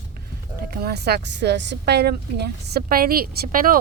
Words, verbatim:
แล้วก็มาซักเสื้อสไปร์เนี่ยสไปรี่สไปโร่